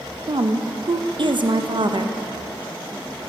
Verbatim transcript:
Come, who is my father?